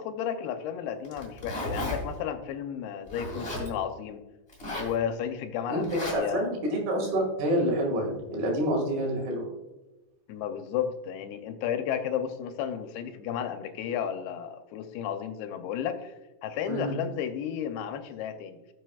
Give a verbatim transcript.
خد بالك الافلام القديمه مش وحشه، يعني عندك مثلا فيلم زي فول الصين العظيم وصعيدي في الجامعه ممكن الامريكيه. الافلام الجديده اصلا هي اللي حلوه، يعني القديمه قصدي هي اللي حلوه. ما بالظبط، يعني انت ارجع كده بص مثلا صعيدي في الجامعه الامريكيه ولا فول الصين العظيم زي ما بقول لك، هتلاقي ان الافلام امم زي دي ما عملش زيها تاني.